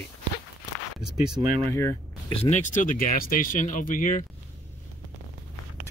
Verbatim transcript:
This piece of land right here is next to the gas station over here.